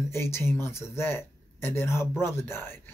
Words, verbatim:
eighteen months of that, and then her brother died.